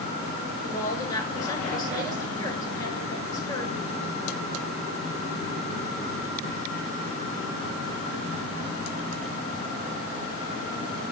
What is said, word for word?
Wald not present the slightest appearance of having been disturbed.